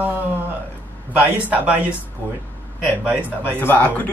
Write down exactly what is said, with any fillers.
uh, bias tak bias pun kan, bias tak bias sebab pun. Aku